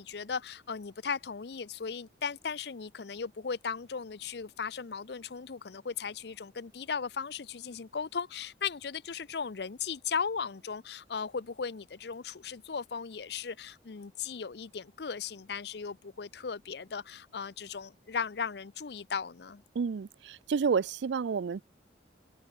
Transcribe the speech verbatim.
你觉得，呃，你不太同意，所以但但是你可能又不会当众的去发生矛盾冲突，可能会采取一种更低调的方式去进行沟通。那你觉得就是这种人际交往中，呃，会不会你的这种处事作风也是，嗯，既有一点个性，但是又不会特别的，呃，这种让让人注意到呢？嗯，就是我希望我们